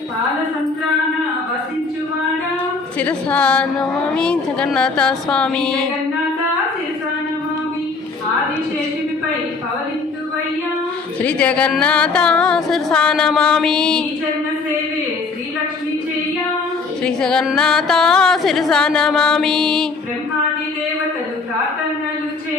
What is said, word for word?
శిరసా నమామి జగన్నాథ స్వామి శ్రీ జగన్నాథ శిరసా నమామి శ్రీ జగన్నాథ శిరసా నమామి.